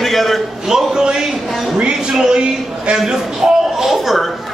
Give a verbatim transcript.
together locally, regionally, and just all over